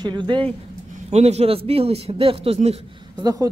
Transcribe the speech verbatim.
людей. Вони вже розбіглись, дехто з них знаходиться